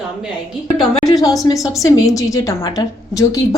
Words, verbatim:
काम में आएगी। तो टमाटो सॉस में सबसे मेन चीज़ है टमाटर, जो कि